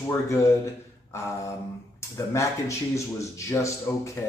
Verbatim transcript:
were good. Um, the mac and cheese was just okay.